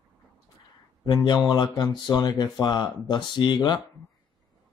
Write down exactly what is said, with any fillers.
Prendiamo la canzone che fa da sigla.